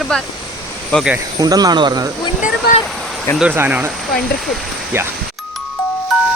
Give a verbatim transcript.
Okay, ഉണ്ടെന്നാണ് പറഞ്ഞത്. എന്തൊരു സാധനമാണ്. യാ